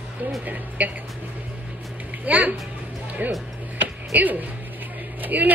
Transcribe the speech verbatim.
Don't like that. Yuck. Yeah. Ew. Ew. Ew. Ew.